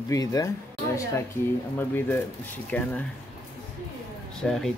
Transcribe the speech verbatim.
Vida, esta aqui é uma bebida mexicana, Cherry